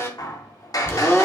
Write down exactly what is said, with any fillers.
(no speech)